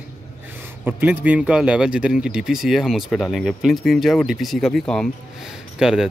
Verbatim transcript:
और plinth beam का level जिधर इनकी डीपीसी है हम उस पर डालेंगे। प्लिंथ बीम जो है वो डीपीसी का भी काम कर देता है।